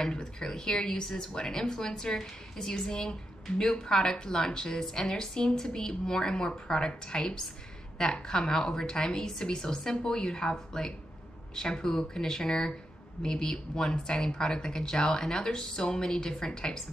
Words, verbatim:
with curly hair uses, what an influencer is using, new product launches, and there seem to be more and more product types that come out over time. It used to be so simple. You'd have like shampoo, conditioner, maybe one styling product like a gel, and now there's so many different types of